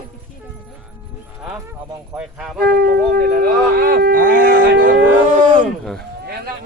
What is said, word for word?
เอาเอามองคอยขามาตรงโค้งนี่เลยเนาะ